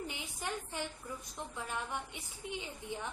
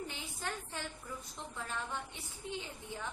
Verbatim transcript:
ने self help groups को बढ़ावा इसलिए दिया